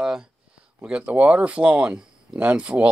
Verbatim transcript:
Uh, we'll get the water flowing, and then well.